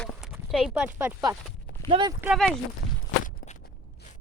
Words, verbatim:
Czekaj, patrz, patrz, patrz. Nawet krawężnik.